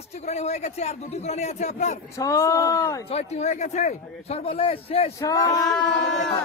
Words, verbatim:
কোরআনি হয়ে গেছে, আর দুটি কোরআনি আছে আপনার, ছয় ছয়টি হয়ে গেছে, সর্বশেষ শেষ।